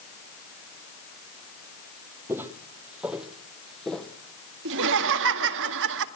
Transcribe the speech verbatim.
(no speech)